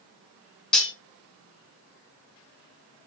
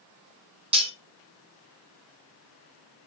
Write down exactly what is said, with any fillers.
(no speech)